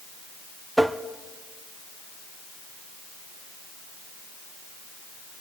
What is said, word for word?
(no speech)